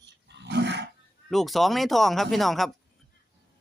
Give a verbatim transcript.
ลูกสองในท้องครับพี่น้องครับ